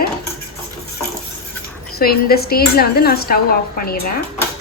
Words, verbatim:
So இந்த ஸ்டேஜில் வந்து நான் ஸ்டவ் ஆஃப் பண்ணிடுறேன்.